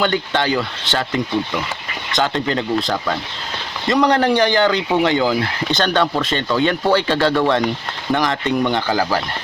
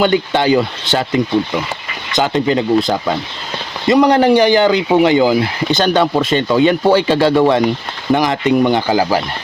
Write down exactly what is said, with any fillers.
Balik tayo sa ating punto, sa ating pinag-uusapan. Yung mga nangyayari po ngayon, isang daang porsyento, yan po ay kagagawan ng ating mga kalaban.